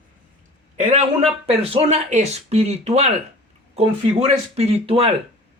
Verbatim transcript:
Era una persona espiritual, con figura espiritual.